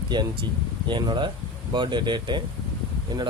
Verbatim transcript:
இருபத்தி அஞ்சு என்னோட பர்த்டே டேட்டு. என்னோட